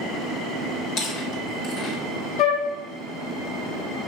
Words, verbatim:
(no speech)